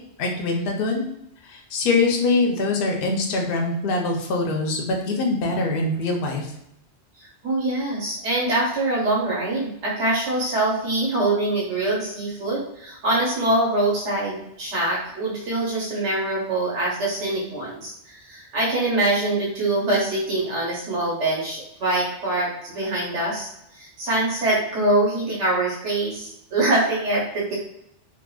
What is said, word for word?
or Twintagon? Seriously, those are Instagram level photos, but even better in real life. Oh, yes. And after a long ride, a casual selfie holding a grilled seafood on a small roadside shack would feel just as memorable as the scenic ones. I can imagine the two of us sitting on a small bench right parked behind us, sunset glow hitting our face, laughing at the